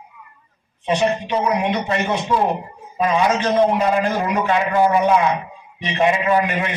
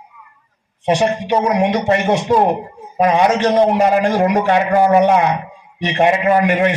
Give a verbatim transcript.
స్వశక్తితో కూడా ముందుకు పైకి వస్తూ మనం ఆరోగ్యంగా ఉండాలనేది రెండు కార్యక్రమాల వల్ల ఈ కార్యక్రమాన్ని నిర్వహిస్తాం.